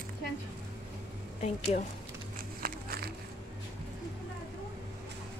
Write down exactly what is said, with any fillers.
Attention. Thank you.